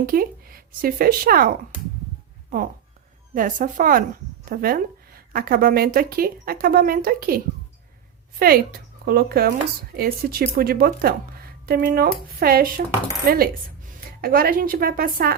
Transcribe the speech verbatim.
Tem que se fechar, ó. Ó, dessa forma, tá vendo? Acabamento aqui, acabamento aqui. Feito. Colocamos esse tipo de botão. Terminou, fecha, beleza. Agora, a gente vai passar